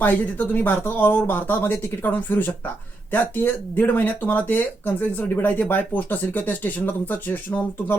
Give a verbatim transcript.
पाहिजे तिथं तुम्ही भारतात ऑल ओव्हर भारतामध्ये तिकीट काढून फिरू शकता. त्या ते दीड महिन्यात तुम्हाला ते कन्सेशन सर्टिफिकेट आहे ते बाय पोस्ट असेल किंवा त्या स्टेशनला तुमचा स्टेशन तुमचा